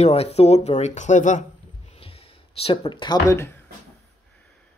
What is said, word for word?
Here I thought very clever, separate cupboard,